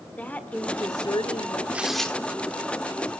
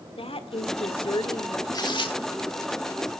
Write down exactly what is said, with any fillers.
That is your word.